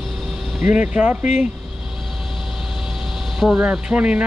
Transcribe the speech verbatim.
Unit copy. Program twenty-nine.